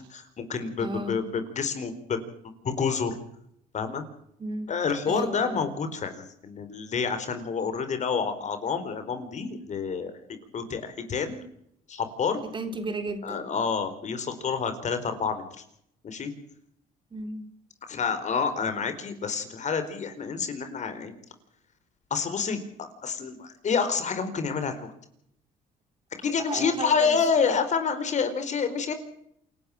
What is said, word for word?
ممكن ب- ب- اه ب- بجسمه ب- ب- بجزر، فاهمه؟ مم. آه، الحوار مم. ده موجود فعلا، ان ليه؟ عشان هو اوريدي له ع- عظام، العظام دي لحوت- حيتان حبار. حيتان كبيرة اه جدا. آه، بيوصل طولها ل ثلاثة اربعة متر. ماشي. مم. فا اه انا معاكي، بس في الحاله دي احنا انسي ان احنا ع- ايه. اصل بصي، اصل ايه اقصى حاجه ممكن يعملها الحوت؟ اكيد يعني مش اي حاجة يطلع تانية. ايه، فاهمه؟ مش مش مش